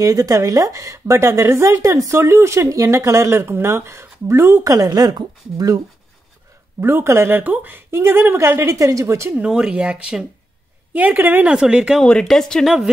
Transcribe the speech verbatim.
எழுத தேவையில்லை. பட் அந்த ரிசல்டன்ட் சொல்யூஷன் என்ன கலரில் இருக்கும்னா ப்ளூ கலரில் இருக்கும். ப்ளூ ப்ளூ கலரில் இருக்கும். இங்கே தான் நமக்கு ஆல்ரெடி தெரிஞ்சு போச்சு நோ ரியாக்ஷன். ஏற்கனவே நான் சொல்லியிருக்கேன் ஒரு டெஸ்ட்னா